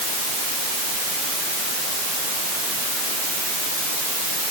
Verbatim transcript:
(no speech)